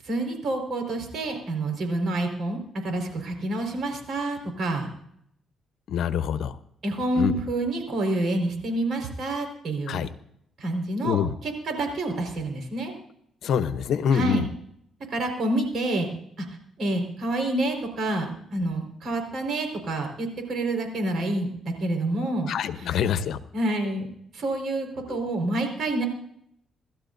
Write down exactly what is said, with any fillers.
普通に投稿として、あの、自分のアイコン新しく書き直しましたとか、なるほど。絵本うん。風にこういう絵にしてみましたっていうはい。感じのうん。結果だけを出してるんですね。そうなんですね。うんうはい。ん。だからこう見て、あ、えー、可愛いねとか、あの、変わったねとか言ってくれるだけならいいんだけれども、はい、わかりますよ。はい、そういうことを毎回な